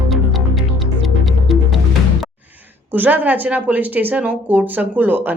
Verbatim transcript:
ગુજરાત રાજ્યના પોલીસ સ્ટેશનો, કોર્ટ સંકુલો